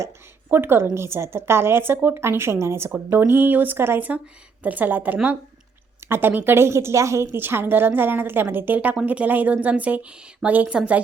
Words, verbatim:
कूट करून घ्यायचं. तर कारळ्याचं कूट आणि शेंगदाण्याचं कूट दोन्ही यूज करायचं. तर चला तर मग आता मी कढई घेतली आहे, ती छान गरम झाल्यानंतर त्यामध्ये तेल टाकून घेतलेलं आहे दोन चमचे. मग एक चमचा